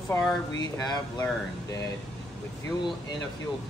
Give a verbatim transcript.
So far we have learned that with fuel in a fuel